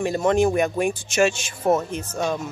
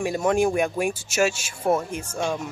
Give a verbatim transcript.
In the morning we are going to church for his um